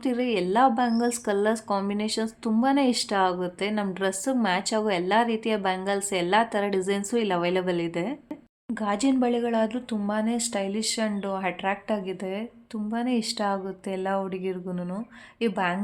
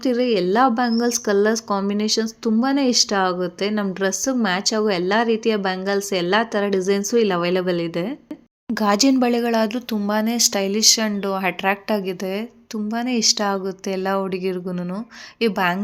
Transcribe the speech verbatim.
ಇರೋ ಎಲ್ಲ bangles colours combinations ತುಂಬಾ ಇಷ್ಟ ಆಗುತ್ತೆ. ನಮ್ಮ ಡ್ರೆಸ್ಸಿಗೆ ಮ್ಯಾಚ್ ಆಗೋ ಎಲ್ಲ ರೀತಿಯ ಬ್ಯಾಂಗಲ್ಸ್, ಎಲ್ಲ ಥರ ಡಿಸೈನ್ಸು ಇಲ್ಲಿ ಅವೈಲೇಬಲ್ ಇದೆ. ಗಾಜಿನ ಬಳೆಗಳಾದರೂ ತುಂಬಾ ಸ್ಟೈಲಿಶ್ ಆ್ಯಂಡ್ ಅಟ್ರಾಕ್ಟ್ ಆಗಿದೆ. ತುಂಬಾ ಇಷ್ಟ ಆಗುತ್ತೆ ಎಲ್ಲ ಹುಡುಗಿರ್ಗು. ಈ ಬ್ಯಾಂಗ್